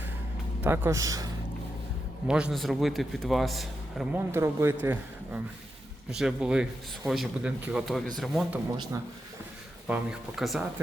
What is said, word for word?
Також можна зробити під вас ремонт робити. Вже були схожі будинки готові з ремонтом, можна вам їх показати.